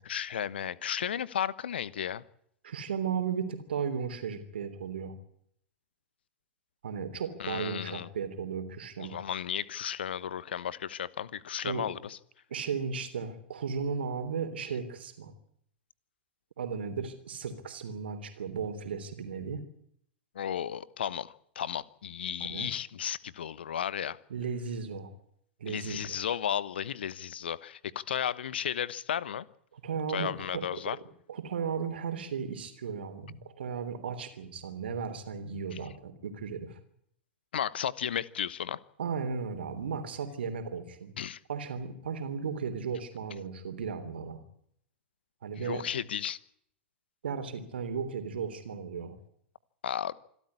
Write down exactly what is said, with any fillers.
Küşleme. Küşlemenin farkı neydi ya? Küşleme abi bir tık daha yumuşacık bir et oluyor. Hani çok daha yumuşak Hmm. bir et oluyor O küşleme. zaman niye küşleme dururken başka bir şey yapmam ki? Küşleme Bu alırız. şeyin işte kuzunun abi şey kısmı. Adı nedir? Sırt kısmından çıkıyor. Bonfilesi bir nevi. Oo, tamam. Tamam. İyi, Hani iyi. Mis gibi olur var ya. leziz o. Leziz. Lezizo, vallahi lezizo. E Kutay abim bir şeyler ister mi? Kutay Kutay abim, abime de Kutay, özel. Kutay abin her şeyi istiyor ya. Kutay abin aç bir insan. Ne versen yiyor zaten. Öküz herif. Maksat yemek diyorsun ha. Aynen öyle abi. Maksat yemek olsun. Paşam, paşam yok edici Osman'a dönüşüyor bir anda da. Hani ve Yok edici. gerçekten yok edici Osman oluyor. Aa,